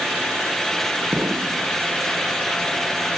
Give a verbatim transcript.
(no speech)